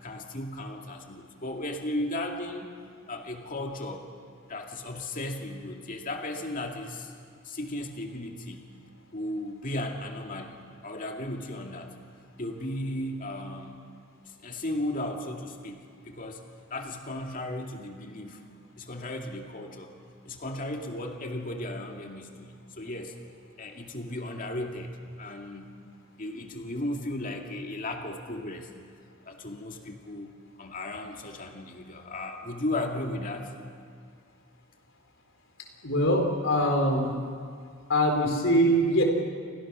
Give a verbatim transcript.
can still count as growth. But yes, regarding uh, a culture that is obsessed with growth, yes, that person that is seeking stability will be an anomaly. I would agree with you on that. They will be um, singled out, so to speak, because that is contrary to the belief, it's contrary to the culture, it's contrary to what everybody around them is doing. So yes, uh, it will be underrated, and it, it will even feel like a, a lack of progress uh, to most people um, around such an individual. Uh, would you agree with that? Well, um, I would say, yeah,